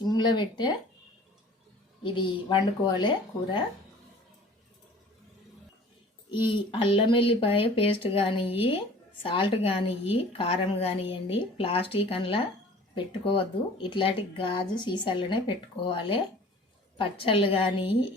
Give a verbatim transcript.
సిమ్లో పెట్టే ఇది వండుకోవాలి కూర. ఈ అల్లం వెల్లిపాయ పేస్ట్ కానీ, సాల్ట్ కానీ, కారం కానివ్వండి ప్లాస్టిక్ అందులో పెట్టుకోవద్దు. ఇట్లాంటి గాజు సీసాలనే పెట్టుకోవాలి. పచ్చళ్ళు కానీ